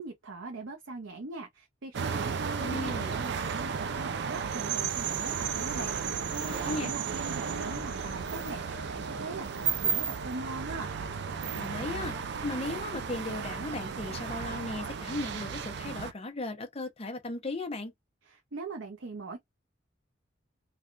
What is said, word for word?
nhịp thở để bớt sao nhãng nha. Việc số nhiều có nghĩa là có thể thấy là điều đó tập trung ngon á. Đồng ý á, mà nếu mà thiền đều đặn các bạn thì sau bao lâu nè sẽ cảm nhận được cái sự thay đổi rõ rệt ở cơ thể và tâm trí á bạn? Nếu mà bạn thiền mỗi